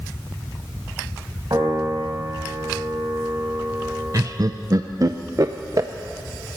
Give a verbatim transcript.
(no speech)